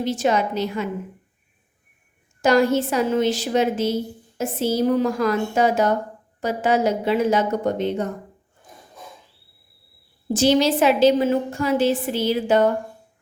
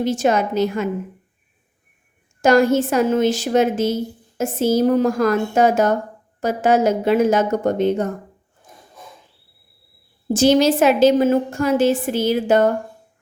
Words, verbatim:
ਵਿਚਾਰਨੇ ਹਨ। ਤਾਂ ਹੀ ਸਾਨੂੰ ਈਸ਼ਵਰ ਦੀ ਅਸੀਮ ਮਹਾਨਤਾ ਦਾ ਪਤਾ ਲੱਗਣ ਲੱਗ ਪਵੇਗਾ। ਜਿਵੇਂ ਸਾਡੇ ਮਨੁੱਖਾਂ ਦੇ ਸਰੀਰ ਦਾ